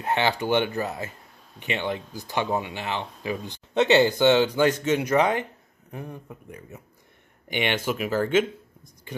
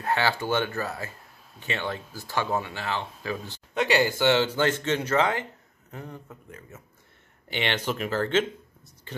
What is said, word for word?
have to let it dry. You can't like just tug on it now. It would just... Okay, so it's nice, good, and dry. Uh, there we go. And it's looking very good.